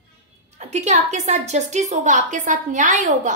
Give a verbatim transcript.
क्योंकि आपके साथ जस्टिस होगा, आपके साथ न्याय होगा।